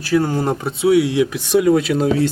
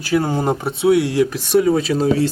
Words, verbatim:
Чином вона працює, є підсилювачі на вісі.